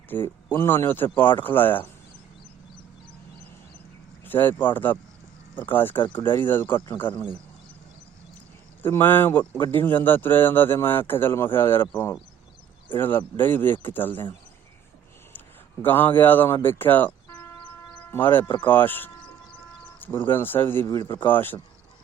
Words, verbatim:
ਤੇ ਉਹਨਾਂ ਨੇ ਉੱਥੇ ਪਾਠ ਖਿਲਾਇਆ। ਸ਼ਾਇਦ ਪਾਠ ਦਾ ਪ੍ਰਕਾਸ਼ ਕਰਕੇ ਡੈਰੀ ਦਾ ਉਦਘਾਟਨ ਕਰਨਗੇ। ਤੇ ਮੈਂ ਗੱਡੀ ਨੂੰ ਜਾਂਦਾ ਤੁਰਿਆ ਜਾਂਦਾ ਤੇ ਮੈਂ ਆਖਿਆ ਚੱਲ ਮੈਂ ਕਿਹਾ ਯਾਰ ਆਪਾਂ ਇਹਨਾਂ ਦਾ ਡੈਰੀ ਵੇਖ ਕੇ ਚੱਲਦੇ ਹਾਂ। ਗਾਹਾਂ ਗਿਆ ਤਾਂ ਮੈਂ ਵੇਖਿਆ ਮਹਾਰਾਜ ਪ੍ਰਕਾਸ਼ ਗੁਰੂ ਗ੍ਰੰਥ ਸਾਹਿਬ ਦੀ ਬੀੜ ਪ੍ਰਕਾਸ਼